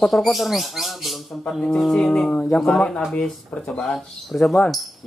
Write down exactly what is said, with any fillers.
kotor-kotor nih. Ah, belum sempat dicuci ini. Yang kemarin habis percobaan. Percobaan.